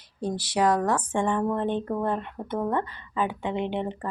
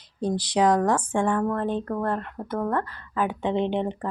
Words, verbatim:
ഇൻഷാ അല്ലാഹ്. അസ്സലാമു അലൈക്കും വറഹ്മത്തുള്ളാഹി. അടുത്ത വീഡിയോയിൽ